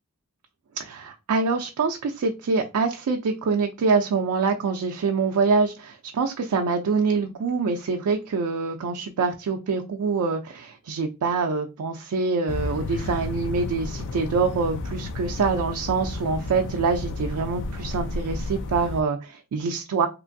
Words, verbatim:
Alors, je pense que c'était assez déconnecté à ce moment-là quand j'ai fait mon voyage. Je pense que ça m'a donné le goût, mais c'est vrai que quand je suis partie au Pérou, heu, j'ai pas, heu, pensé, heu, aux dessins animés des Cités d'or, heu, plus que ça. Dans le sens où en fait, là, j'étais vraiment plus intéressée par, heu, l'histoire.